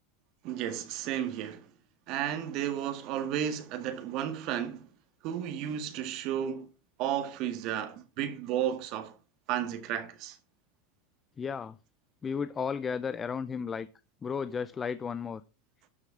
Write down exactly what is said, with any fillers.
Yes, same here. And there was always that one friend who used to show off his uh, big box of fancy crackers. Yeah, we would all gather around him like, bro, just light one more.